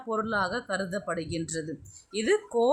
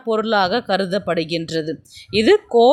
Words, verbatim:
பொருளாக கருதப்படுகின்றது. இது கோ